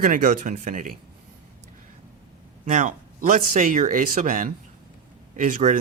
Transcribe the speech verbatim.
going to go to infinity. Now, let's say your a sub n is greater than